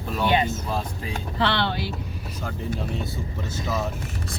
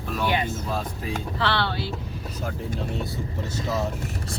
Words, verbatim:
Vlogging ਵਾਸਤੇ। ਹਾਂ ਓਏ ਸਾਡੇ ਨਵੇਂ ਸੁਪਰਸਟਾਰ